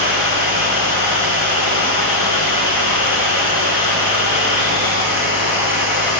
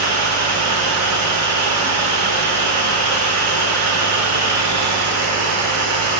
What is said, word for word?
(no speech)